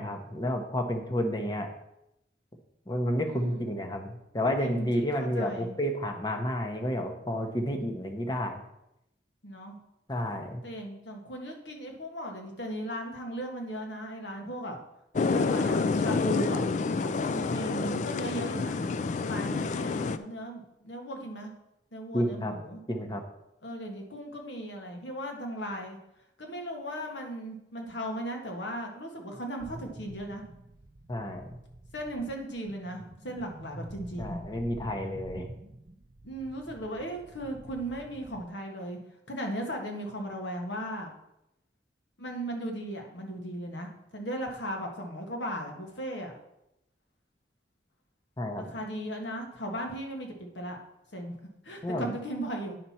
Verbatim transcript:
ครับแล้วพอเป็นทุนอย่างเงี้ยมันมันไม่คุ้มจริงนะครับแต่ว่ายังดีที่มันมีแบบบุฟเฟ่ต์ผ่านมาม่าอย่างนี้ก็อย่างพอกินให้อิ่มอะไรนี้ได้เนาะใช่แต่อย่างอย่างคนก็กินไอ้พวกหมอเดี๋ยวนี้แต่ในร้านทางเลือกมันเยอะนะไอ้ร้านพวกแบบชาบูแบบก็เยอะๆนะขายเนื้อเนื้อวัวกินไหมเนื้อวัวกินครับเนื้อหมูกินครับเออเดี๋ยวนี้กุ้งก็มีอะไรพี่ว่าทางไลน์ก็ไม่รู้ว่ามันมันเทาไหมนะแต่ว่ารู้สึกว่าเขานำเข้าจากจีนเยอะนะใช่เส้นอย่างเส้นจีนเลยนะเส้นหลากหลายแบบจีนใช่ไม่มีไทยเลยๆอืมรู้สึกเลยว่าเอ๊ะคือคุณไม่มีของไทยเลยขนาดเนื้อสัตว์ยังมีความระแวงว่ามันมันดูดีอ่ะมันดูดีเลยนะฉันได้ราคาแบบสองร้อยกว่าบาทอะบุฟเฟ่อะใช่ครับราคาดีแล้วนะแถวบ้านพี่ไม่มีจะปิดไปละเซ็งแต่ก่อนก็กินบ่อยอยู่